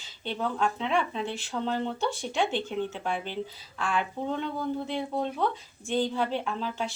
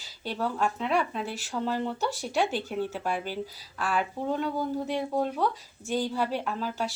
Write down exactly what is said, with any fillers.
এবং আপনারা আপনাদের সময় মতো সেটা দেখে নিতে পারবেন। আর পুরনো বন্ধুদের বলবো যে এইভাবে আমার পাশে